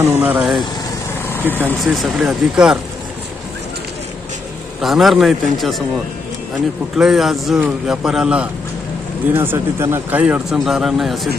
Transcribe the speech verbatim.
होणार आहेत की त्यांचे सगळे अधिकार राहणार नाही त्यांच्यासमोर आणि कुठल्याही आज व्यापाऱ्याला देण्यासाठी त्यांना काही अडचण राहणार नाही असे